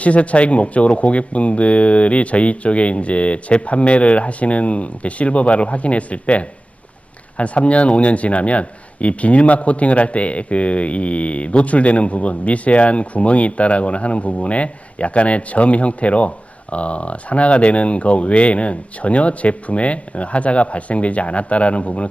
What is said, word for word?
시세 차익 목적으로 고객분들이 저희 쪽에 이제 재판매를 하시는 실버바를 확인했을 때 한 삼 년, 오 년 지나면 이 비닐막 코팅을 할 때 그 이 노출되는 부분, 미세한 구멍이 있다라고나 하는 부분에 약간의 점 형태로 어, 산화가 되는 것 외에는 전혀 제품에 하자가 발생되지 않았다라는 부분을